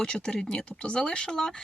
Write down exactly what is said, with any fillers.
чотири дні. Тобто залишила